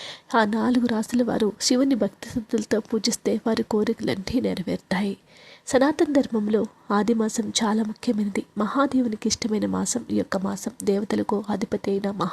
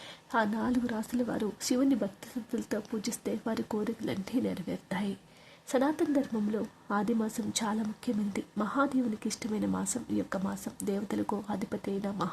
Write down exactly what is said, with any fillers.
ఆ నాలుగు రాసుల వారు శివుని భక్తి శ్రద్ధలతో పూజిస్తే వారి కోరికలన్నీ నెరవేరుతాయి. సనాతన ధర్మంలో ఆది మాసం చాలా ముఖ్యమైనది. మహాదేవునికి ఇష్టమైన మాసం ఈ యొక్క మాసం. దేవతలకు అధిపతి అయిన మహా